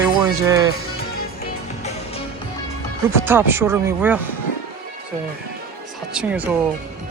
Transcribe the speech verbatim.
이거 이제 루프탑 쇼룸이고요. 이제 사 층에서